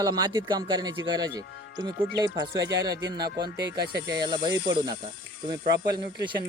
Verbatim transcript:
मला मातीत काम करण्याची गरज आहे. तुम्ही कुठल्याही फसव्याच्या राहतील ना, कोणत्याही कशाच्या याला बळी पडू नका. तुम्ही प्रॉपर न्यूट्रिशन